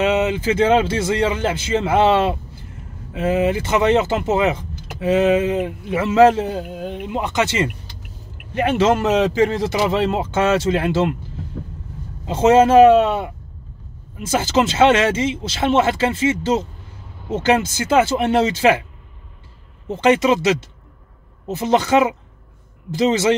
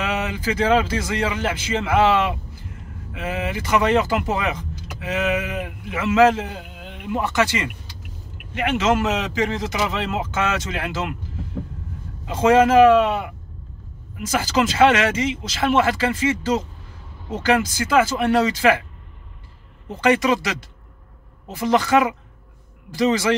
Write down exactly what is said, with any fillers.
الفيدرال بدا يزير اللعب شويه مع لي ترافايور طومبورير، العمال المؤقتين اللي عندهم بيرمي دو ترافاي مؤقت واللي عندهم. اخويا انا نصحتكم شحال هادي وشحال من واحد كان في يدو وكانت استطاعته انه يدفع وبقى يتردد، وفي الاخر بداو يزيروا